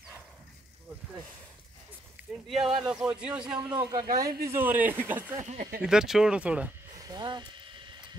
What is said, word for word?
India वालों फौजियों से हम लोगों का गाय भी जोर है। इधर छोड़ो थोड़ा। हाँ